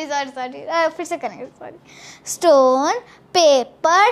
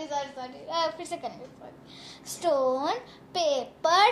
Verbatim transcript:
sorry sorry फिर से करेंगे सॉरी स्टोन पेपर